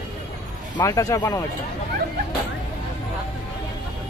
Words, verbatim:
মালটা চা বানানো একটা